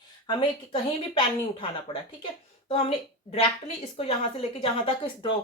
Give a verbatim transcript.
हमें कहीं भी पेन नहीं उठाना पड़ा, ठीक है। तो हमने डायरेक्टली इसको यहाँ से लेके जहाँ तक इस ड्रॉ